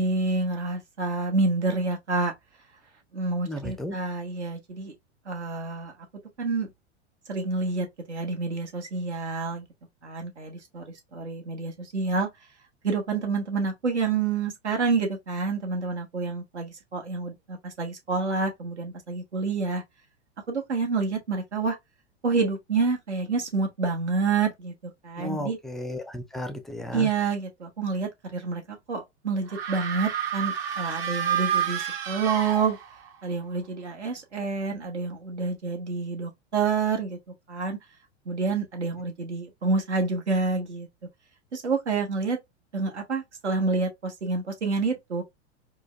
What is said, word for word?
ngerasa minder ya, Kak, mau Kenapa itu? cerita. Iya, jadi, eee, aku tuh kan sering lihat gitu ya di media sosial gitu kan, kayak di story-story media sosial, kehidupan teman-teman aku yang sekarang gitu kan, teman-teman aku yang lagi seko yang ud eee, pas lagi sekolah, kemudian pas lagi kuliah, aku tuh kayak ngelihat mereka, wah, kok hidupnya kayaknya smooth banget gitu kan. Oh, Jadi oke, lancar gitu ya. iya gitu, aku ngelihat karir mereka kok melejit banget kan, eee, ada yang udah jadi psikolog, ada yang udah jadi A S N, ada yang udah jadi dokter gitu kan, kemudian ada yang udah jadi pengusaha juga gitu. Terus aku kayak ngelihat, eee, apa, setelah melihat postingan-postingan itu,